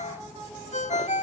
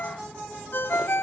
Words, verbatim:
(no speech)